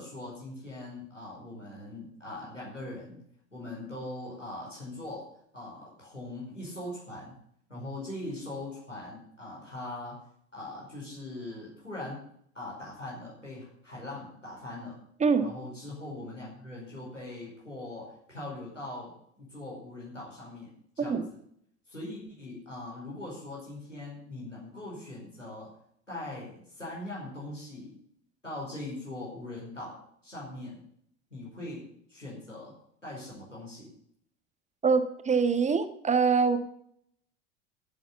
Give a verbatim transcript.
说今天啊、呃，我们啊、呃、两个人，我们都啊、呃、乘坐啊、呃、同一艘船，然后这一艘船啊、呃，它啊、呃、就是突然啊、呃、打翻了，被海浪打翻了。然嗯后之后我们两个人就被迫漂流到一座无人岛上面，这样嗯子。所以啊、呃如果说今天你能够选择带三样东西到这一座无人岛上面，你会选择带什么东西？，OK，呃，